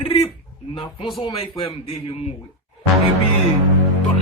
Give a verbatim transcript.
Rip na fonson mai fo M D G mu. E bi